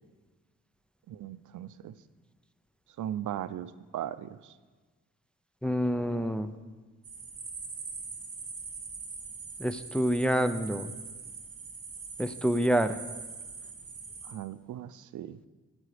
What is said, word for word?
Entonces, son varios, varios. Mm. Estudiando. Estudiar. Algo así.